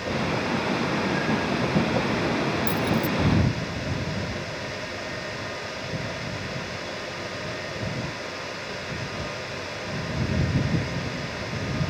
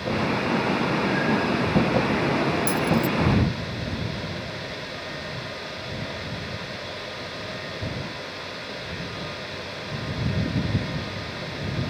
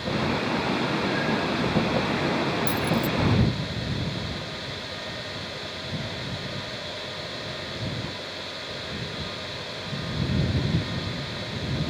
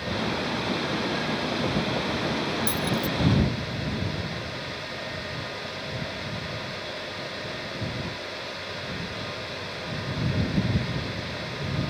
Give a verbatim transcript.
(no speech)